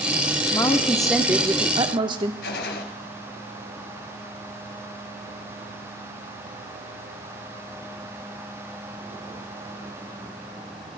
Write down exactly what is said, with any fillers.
Molly consented with the utmost enthusiasm.